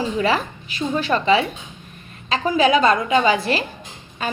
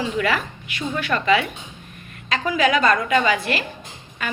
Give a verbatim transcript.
বন্ধুরা শুভ সকাল। এখন বেলা বারোটা বাজে।